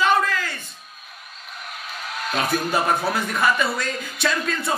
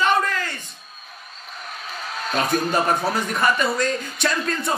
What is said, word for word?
काफी उम्दा परफॉर्मेंस दिखाते हुए चैंपियंस ऑफ